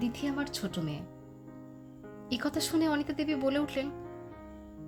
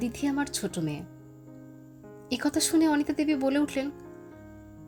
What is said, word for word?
তিথি আমার ছোট মেয়ে। এই কথা শুনে অনিতা দেবী বলে উঠলেন,